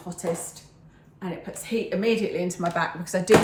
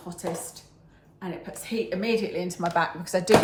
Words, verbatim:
hottest, and it puts heat immediately into my back because I do